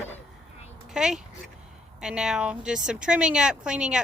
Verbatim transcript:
Okay, and now just some trimming up, cleaning up